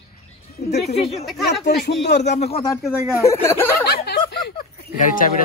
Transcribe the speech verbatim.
দেখতে শুনতে খারাপ লাগে সুন্দর আপনি কথা আটকে জায়গা গাড়ি চাবি